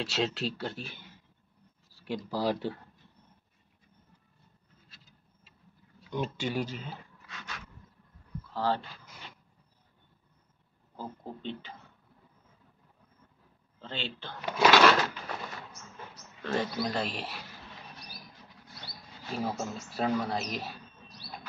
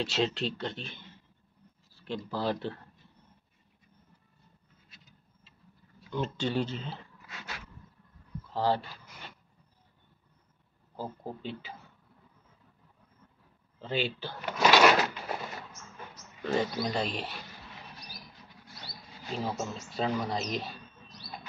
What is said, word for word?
छेड़ ठीक कर दी। उसके बाद मिट्टी लीजिए, खाद, कोकोपीट, रेत, रेत मिलाइए, तीनों का मिश्रण बनाइए।